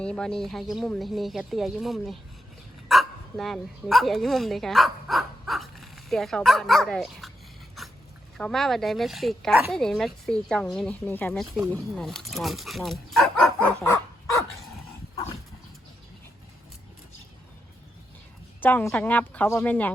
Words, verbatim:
นี่บอนี่ค่ะอยู่มุมนี่นี่ค่ะเตี๋ยอยู่มุมนี่นั่นนี่เตี๋ยอยู่มุมนี่ค่ะเตี๋ยเขาบ้านไม่ได้เขามาวันใดเมสซี่กัดได้นี่เมสซี่จ่องนี่นี่นี่ค่ะเมสซี่นั่นนั่นนั่นนี่ค่ะจ้องทางงับเขาบ่แม่นหยัง